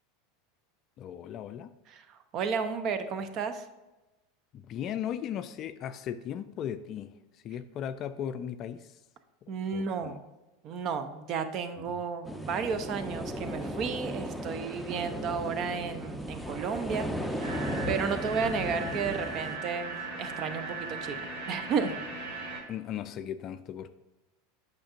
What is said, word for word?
Hola, hola. Hola, Humber, ¿cómo estás? Bien, oye, no sé, hace tiempo de ti. ¿Sigues por acá por mi país? ¿O cómo? No, no, ya tengo varios años que me fui, estoy viviendo ahora en, en Colombia, pero no te voy a negar que de repente extraño un poquito Chile. No, no sé qué tanto, por...